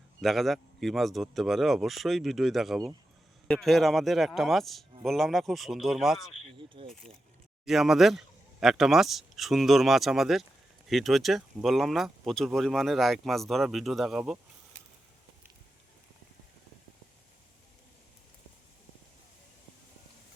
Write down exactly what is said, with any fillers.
দেখা যাক কি মাছ ধরতে পারে, অবশ্যই ভিডিও দেখাবো। ফের আমাদের একটা মাছ, বললাম না খুব সুন্দর মাছ, যে আমাদের একটা মাছ সুন্দর মাছ আমাদের হিট হয়েছে, বললাম না প্রচুর পরিমাণে রায়ক মাছ ধরা ভিডিও দেখাবো।